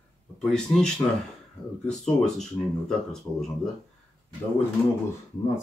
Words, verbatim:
Пояснично-крестцовое сочленение вот так расположено, да? Доводим ногу на